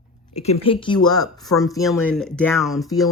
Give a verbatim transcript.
It can pick you up from feeling down, feeling